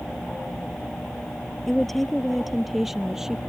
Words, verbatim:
It would take away temptation which she